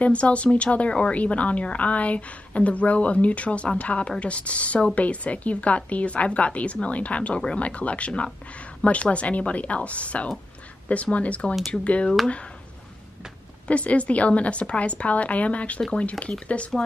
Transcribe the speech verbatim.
themselves from each other or even on your eye, and the row of neutrals on top are just so basic. You've got these, I've got these a million times over in my collection, not much less anybody else. So this one is going to go. This is the Element of Surprise palette. I am actually going to keep this one.